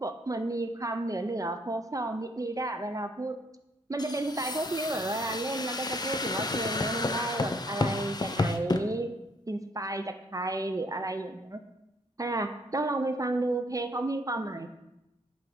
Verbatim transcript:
บอกเหมือนมีความเหนือเหนือโฟกซองนิดๆอะเวลาพูดมันจะเป็นสไตล์พวกที่เหมือนเวลาเล่นแล้วก็จะพูดถึงว่าเพลงนี้มันได้แบบอะไรจากไหนอินสปายจากใครหรืออะไรอย่างเงี้ยค่ะต้องลองไปฟังดูเพลงเขามีความหมาย